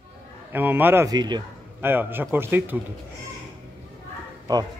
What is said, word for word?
É uma maravilha. Aí, ó, já cortei tudo. Ó.